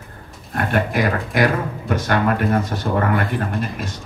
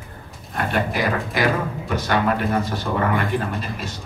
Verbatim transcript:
Ada R R bersama dengan seseorang lagi namanya S